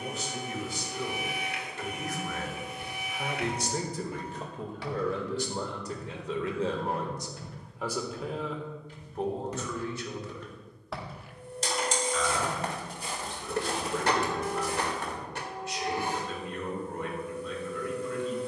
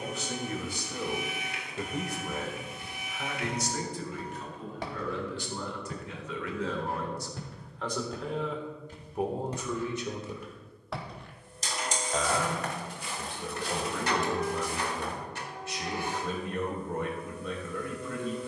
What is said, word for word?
or singular still, the thief men had instinctively coupled her and this man together in their minds as a pair born for each other. Ah, she, Clymio Roy, would make very pretty